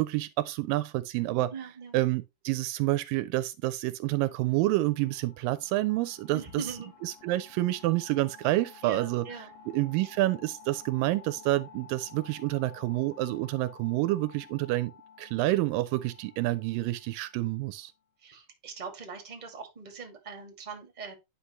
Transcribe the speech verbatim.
wirklich absolut nachvollziehen, aber, Ja, ja. ähm, dieses zum Beispiel, dass dass jetzt unter 'ner Kommode irgendwie 'n bisschen Platz sein muss, das das ist vielleicht für mich noch nicht so ganz greifbar. Ja, Also, ja. inwiefern ist das gemeint, dass da dass wirklich unter 'ner Kommo also, unter 'ner Kommode wirklich unter deinen Kleidung auch wirklich die Energie richtig stimmen muss? Ich glaube, vielleicht hängt das auch 'n bisschen, ähm, dran, äh